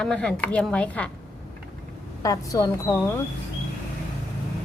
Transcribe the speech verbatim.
อาหารเตรียมไว้ค่ะตัดส่วนของ